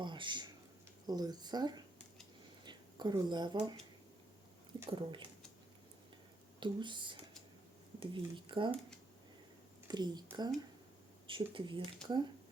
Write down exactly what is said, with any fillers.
Паж, лицар, королева і король. Туз, двійка, трійка, четвірка,